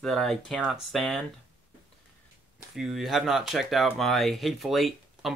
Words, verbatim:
that I cannot stand. If you have not checked out my Hateful Eight